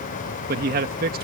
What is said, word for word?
but he had a fixed